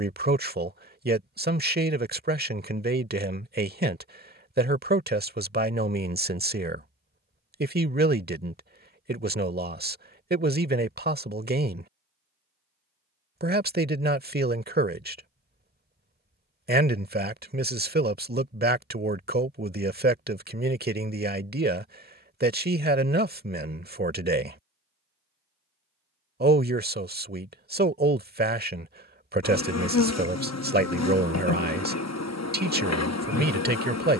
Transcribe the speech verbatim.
reproachful, yet some shade of expression conveyed to him a hint that her protest was by no means sincere. If he really didn't, it was no loss. It was even a possible gain. Perhaps they did not feel encouraged. And, in fact, Missus Phillips looked back toward Cope with the effect of communicating the idea that she had enough men for today. "Oh, you're so sweet, so old-fashioned," protested Missus Phillips, slightly rolling her eyes. "Teacher, for me to take your place."